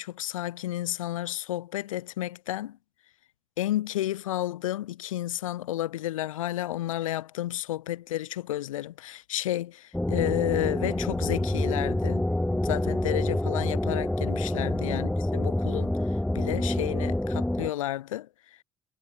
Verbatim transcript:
çok sakin insanlar, sohbet etmekten en keyif aldığım iki insan olabilirler. Hala onlarla yaptığım sohbetleri çok özlerim. Şey eee, ve çok zekilerdi. Zaten derece falan yaparak girmişlerdi. Yani bizim okulun bile şeyini katlıyorlardı.